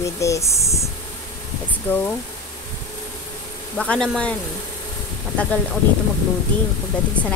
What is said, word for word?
with this. Let's go. Baka naman matagal ulit mag-loading pagdating sa